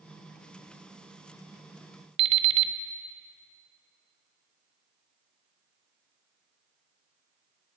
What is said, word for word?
(no speech)